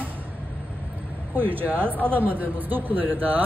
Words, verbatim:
koyacağız. Alamadığımız dokuları da